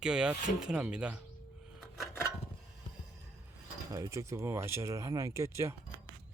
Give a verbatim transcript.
껴야 튼튼합니다. 자, 이쪽도 보면 와셔를 하나는 꼈죠.